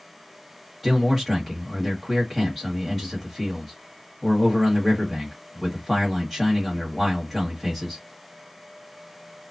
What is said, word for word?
Still more striking are their queer camps on the edges of the fields, or over on the riverbank, with the firelight shining on their wild, jolly faces.